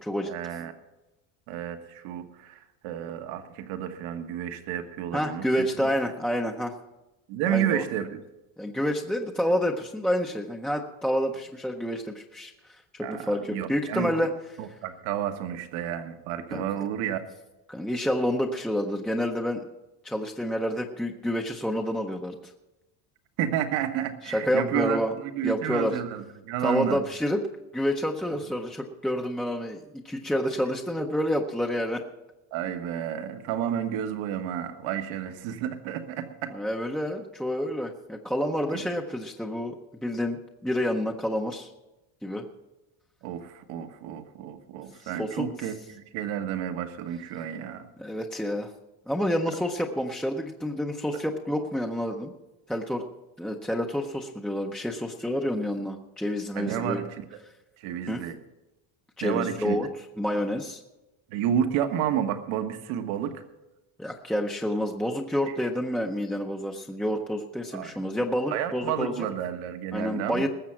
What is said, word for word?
Çok acıktım. Ee, evet şu e, Akika'da falan güveçte yapıyorlar Ha onu. güveçte aynen aynen ha. De mi Aynı güveçte o. yapıyor? Ya güveçte değil de tavada yapıyorsun da aynı şey. Yani ha tavada pişmiş ha güveçte pişmiş. Çok bir Ha, fark yok. yok Büyük yani ihtimalle toprak tava sonuçta yani. Farkı var kanka, olur ya. kanka inşallah onda pişiyorlardır. Genelde ben çalıştığım yerlerde hep gü- güveci sonradan alıyorlardı. Şaka yapmıyorum Yapıyorlar ama güveçe mi yapıyorlar. atıyorlar? Tavada Yalandan. pişirip güveçe atıyorlar sonra. Çok gördüm ben onu. iki üç yerde çalıştım hep öyle yaptılar yani. Ay be. Tamamen göz boyama. Vay şerefsizler. E öyle. Çoğu öyle. Ya kalamar da şey yapıyoruz işte bu bildiğin biri yanına kalamar gibi. Of of of of of. Sen Sosu çok tehlikeli şeyler demeye başladın şu an ya. evet ya. Ama yanına sos yapmamışlardı. Gittim dedim sos yap yok mu yanına dedim. Teltor, e, telator sos mu diyorlar? Bir şey sos diyorlar ya onun yanına. Cevizli E, ne mevizli var böyle. içinde? Hı? Cevizli. Ne var Ceviz, içinde? yoğurt, mayonez. E, yoğurt yapma ama bak ba- bir sürü balık. Yak ya bir şey olmaz. Bozuk yoğurt da yedin mi mideni bozarsın. Yoğurt bozuk değilse bir şey olmaz. Ya balık Bayat bozuk olacak. balıkla derler Aynen genelde ama bayıt